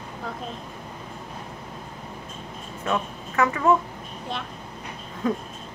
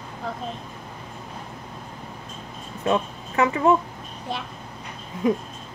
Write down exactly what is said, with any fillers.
Okay. Feel comfortable? Yeah.